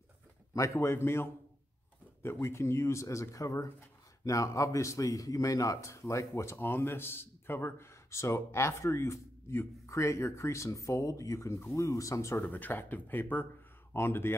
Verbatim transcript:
microwave meal that we can use as a cover. Now, obviously, you may not like what's on this cover, so after you, you create your crease and fold, you can glue some sort of attractive paper onto the